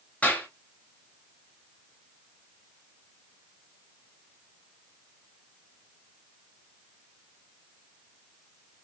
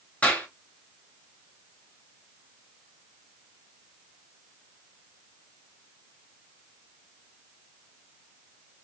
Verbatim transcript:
(no speech)